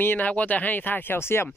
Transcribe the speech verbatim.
นี้นะครับก็จะให้ธาตุแคลเซียม